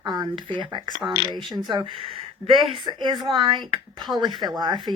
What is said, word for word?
and V F X foundation. So this is like polyfiller for